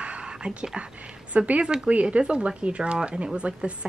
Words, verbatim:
I can't. So basically, it is a lucky draw, and it was like the